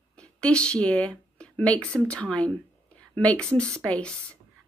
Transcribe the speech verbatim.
This year, make some time, make some space,